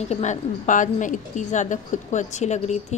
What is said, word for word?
के बाद मैं इतनी ज़्यादा खुद को अच्छी लग रही थी।